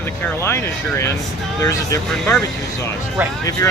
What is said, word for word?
The Carolinas you're in, there's a different barbecue sauce. Right. If you're